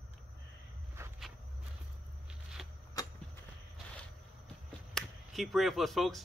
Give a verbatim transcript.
Keep praying for us, folks.